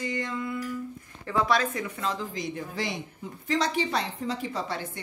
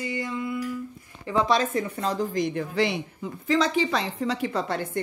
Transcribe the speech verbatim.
Eu vou aparecer no final do vídeo. Vem. Filma aqui, pai. Filma aqui pra aparecer.